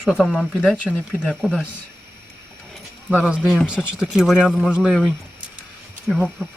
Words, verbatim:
Що там нам піде чи не піде кудись. Зараз дивимося, чи такий варіант можливий. Його